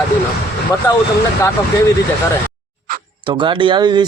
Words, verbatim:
બતાવું તમને કાંટો કેવી રીતે કરે. તો ગાડી આવી ગઈ